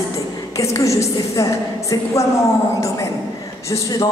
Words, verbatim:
Qu'est-ce que je sais faire? C'est quoi mon domaine? Je suis dans